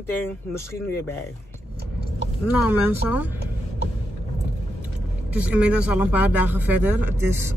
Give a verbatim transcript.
Meteen misschien weer bij. Nou mensen, het is inmiddels al een paar dagen verder. Het is